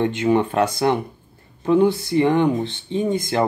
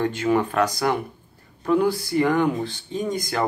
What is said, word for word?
de uma fração, pronunciamos inicialmente